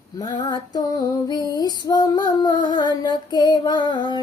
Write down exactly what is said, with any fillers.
માં તો વિશ્વમાં મહાન કહેવાય.